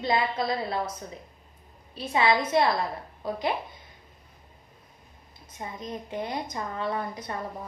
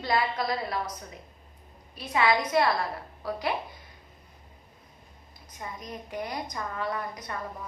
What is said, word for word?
Black colour ఇలా వస్తుంది. ఈ శారీసే అలాగా. ఓకే, శారీ అయితే చాలా అంటే చాలా బాగుంది.